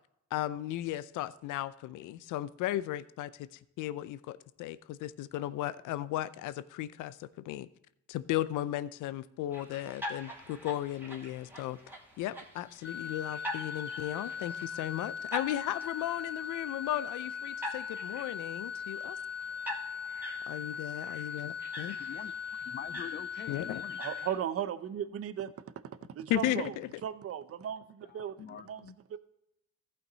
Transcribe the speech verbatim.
um, New Year starts now for me. So I'm very, very excited to hear what you've got to say, because this is going to work um, work as a precursor for me to build momentum for the, the Gregorian New Year. So, yep, absolutely love being in here. Thank you so much. And we have Ramon in the room. Ramon, are you free to say good morning to us? Are you there? Are you there? Yeah. Good morning. My heard okay. Yeah. Good morning. Hold on, hold on. We need we need the, the drum roll. The drum roll. Ramon's in the building. Ramon's in the building.